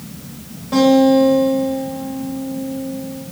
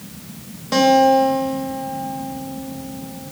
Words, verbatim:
(no speech)